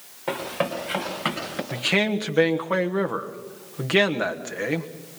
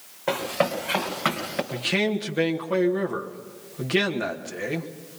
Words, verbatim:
We came to Banquet River again that day.